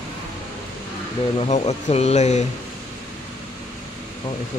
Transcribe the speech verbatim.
Đây mà hộp ớt lê. Hộp ớt